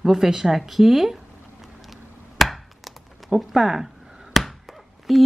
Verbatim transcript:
Vou fechar aqui. Opa!